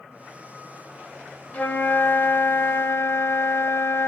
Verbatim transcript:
(no speech)